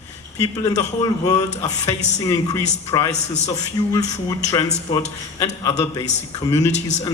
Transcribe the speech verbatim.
People in the whole world are facing increased prices of fuel, food, transport, and other basic commodities and